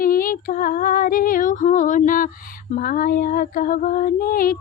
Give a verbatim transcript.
कारे हो ना माया कवने